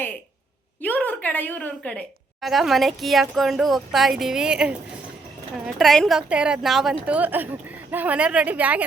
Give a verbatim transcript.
ಇವ್ರೂರ್ ಕಡೆ ಇವ್ರೂರ್ ಕಡೆ ಆಗ ಮನೆ ಕೀ ಹಾಕ್ಕೊಂಡು ಹೋಗ್ತಾ ಇದ್ದೀವಿ. ಟ್ರೈನ್ಗೆ ಹೋಗ್ತಾ ಇರೋದು ನಾವಂತೂ. ನಮ್ಮ ಮನೆಯವ್ರು ನೋಡಿ ಬ್ಯಾಗ್